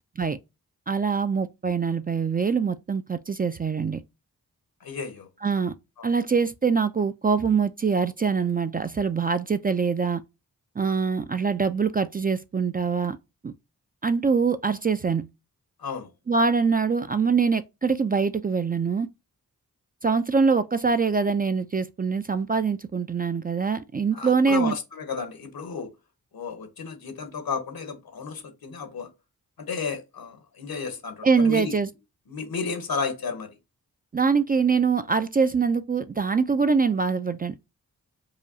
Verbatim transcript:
పై. అలా ముప్పై నలభై వేలు మొత్తం ఖర్చు చేశాడండి. అయ్యయ్యో! ఆ! అలా ఓకే. చేస్తే నాకు కోపమొచ్చి అరిచాననమాట. "అసలు బాధ్యత లేదా? ఆహ్, అట్లా డబ్బులు ఖర్చు చేసుకుంటావా?" హ్మ్. అంటూ అరిచేశాను. అవును. వాడన్నాడు, "అమ్మ నేనెక్కడికి బయటకి వెళ్ళను. సంవత్సరంలో ఒక్కసారే గదా నేను చేసుకునేది. సంపాదించుకుంటున్నాను కదా! అది ఇంట్లోనే కూడా ఉం" వాస్తవమే కదండీ. ఇప్పుడు వ వచ్చిన జీతంతో కాకుండా ఏదో బోనస్ వచ్చింది. ఆ బో అంటే ఆహ్, ఎంజాయ్ చేస్తా అంటాడు. కానీ ఎంజాయ్ మీరు చేస్ మీ మీరేం సలహా ఇచ్చారు మరి? దానికి నేను అరిచేసినందుకు దానికి గూడా నేను బాధపడ్డాను.